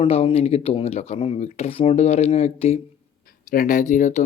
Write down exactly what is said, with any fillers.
ഉണ്ടാവുമെന്ന് എനിക്ക് തോന്നുന്നില്ല. കാരണം വിക്ടർ ഫോണ്ട് എന്ന് പറയുന്ന വ്യക്തി രണ്ടായിരത്തി ഇരുപത്തൊന്ന്